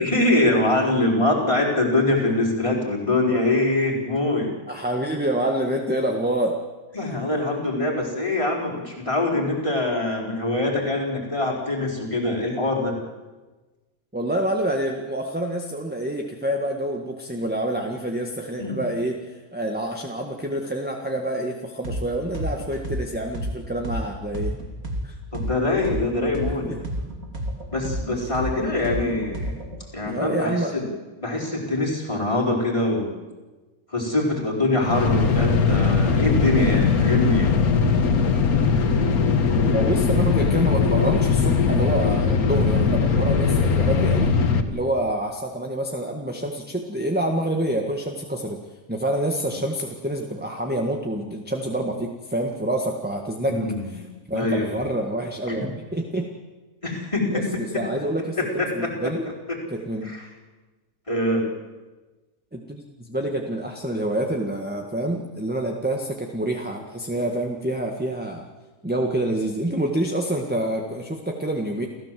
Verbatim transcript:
ايه يا معلم، مقطع انت الدنيا في الاسترات والدنيا ايه موت. حبيبي يا معلم، انت ايه الاخبار؟ انا الحمد لله. بس ايه يا عم، ما كنتش متعود ان انت من هواياتك يعني انك تلعب تنس وكده، ايه الحوار ده؟ والله يا معلم، يعني مؤخرا لسه قلنا ايه، كفايه بقى جو البوكسنج والالعاب العنيفه دي، لسه خلينا بقى ايه، آه، عشان العظمه كبرت خلينا نلعب حاجه بقى ايه فخمه شويه، قلنا نلعب شويه تنس يا عم نشوف الكلام معاها ده ايه. طب ده رايق، ده ده رايق موت. بس بس على كده يعني، يعني اه فاهم، يا عم. بحس بحس التنس فرهضه كده، وفي الصيف بتبقى الدنيا حر وبتاع. انت ايه الدنيا يعني، فاهمني يعني؟ هو بص، انا ما كده ما بتمرنش الصبح اللي هو الظهر، يعني انا بتمرن بس في بدري قوي، اللي هو على الساعه تمانية مثلا قبل ما الشمس تشد، الى على المغربيه يكون الشمس كسرت. ان فعلا لسه الشمس في التنس بتبقى حاميه موت، والشمس ضاربه فيك فاهم في راسك فهتزنج. امم فانت ايوه. الحوار وحش قوي يعني. بس بس عايز اقول لك لسه التنس بالنسبه لي كانت من آه، التنس بالنسبه لي كانت من احسن الهوايات اللي فاهم اللي انا لعبتها، لسه كانت مريحه، تحس ان هي فاهم فيها فيها جو كده لذيذ. انت ما قلتليش اصلا، انت شفتك كده من يومين